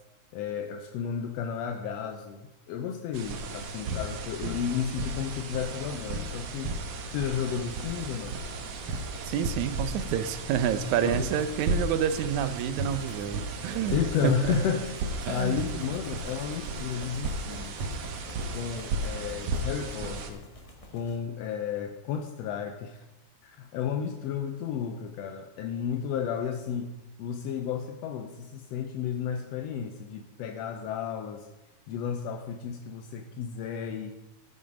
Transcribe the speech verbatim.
É, acho que o nome do canal é Agaso. Eu gostei, assim, sabe? Eu, eu me senti como se eu estivesse jogando. Só que você já jogou The Sims ou não? Sim, sim, com certeza. Experiência, quem não jogou The Sims na vida não viveu. Então, aí, mano, é uma mistura de Sims com é, Harry Potter, com é, Counter-Strike. É uma mistura muito louca, cara. É muito legal e assim, você, igual você falou, você se sente mesmo na experiência de pegar as aulas, de lançar o feitiço que você quiser e